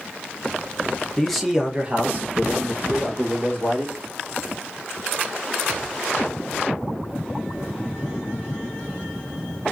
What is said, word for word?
Do you see yonder house, the one with the upper windows lighted?